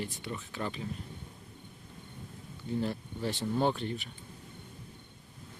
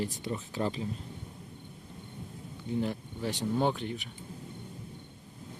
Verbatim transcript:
Трохи краплями. Він весь він мокрий вже.